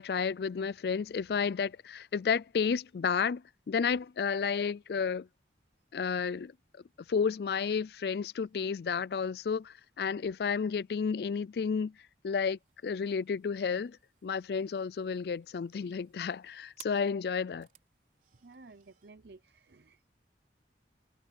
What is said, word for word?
try it with my friends. If I that if that tastes bad, then I uh, like uh, uh, force my friends to taste that also. And if I'm getting anything like related to health, my friends also will get something like that. So I enjoy that. Yeah, definitely.